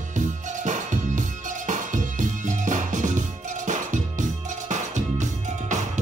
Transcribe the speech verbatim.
(no speech)